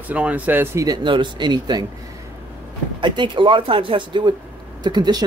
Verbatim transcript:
It on and says he didn't notice anything. I think a lot of times it has to do with the condition